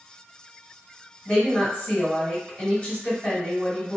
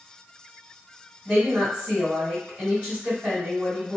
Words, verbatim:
They do not see alike, and each is defending what he believes.